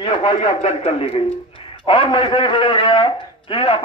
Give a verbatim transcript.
F I R दर्ज कर ली गई और मैं से भेजा गया कि